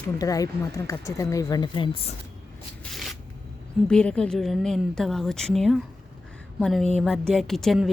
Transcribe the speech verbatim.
ఉంటుంది. హైట్ మాత్రం ఖచ్చితంగా ఇవ్వండి ఫ్రెండ్స్. బీరకాయలు చూడండి ఎంత బాగా వచ్చినాయో. మనం ఈ మధ్య కిచెన్